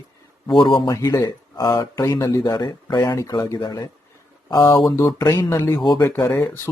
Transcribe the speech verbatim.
ಓರ್ವ ಮಹಿಳೆ ಆ ಟ್ರೈನ್ ಅಲ್ಲಿದ್ದಾರೆ, ಪ್ರಯಾಣಿಕಳಾಗಿದ್ದಾಳೆ. ಆ ಒಂದು ಟ್ರೈನ್ ನಲ್ಲಿ ಹೋಗ್ಬೇಕಾದ್ರೆ